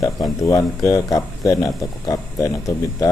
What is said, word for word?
minta bantuan ke kapten atau ke kapten atau minta